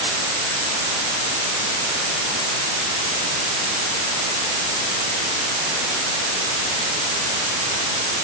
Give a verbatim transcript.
(no speech)